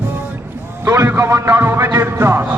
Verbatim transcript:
তুলি কমান্ডার অভিজিৎ দাস।